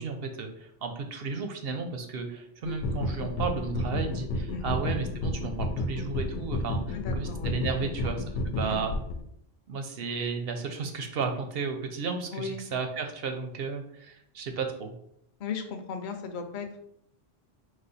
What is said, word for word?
en fait, heu, un peu tous les jours finalement parce que, tu vois, même quand je lui en parle de mon travail, il dit: «Ah ouais, mais c'est bon, tu m'en parles tous les jours et tout», enfin, Ouais, comme si d'accord, ça ouais. l'énervait, tu vois? Sauf que, Mmh. bah, moi, c'est la seule chose que je peux raconter au quotidien parce que j'ai que Oui. ça à faire, tu vois? Donc heu, je sais pas trop. Oui, je comprends bien, ça doit pas être